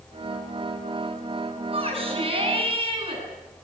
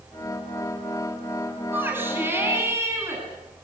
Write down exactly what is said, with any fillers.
For shame!